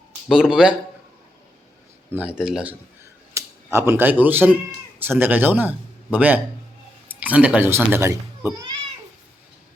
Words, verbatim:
बघड बघ्या नाही त्याच्या लक्षात. आपण काय करू सं संध्याकाळी जाऊ ना बब्या, संध्याकाळी जाऊ संध्याकाळी.